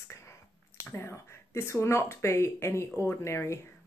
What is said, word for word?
Now, this will not be any ordinary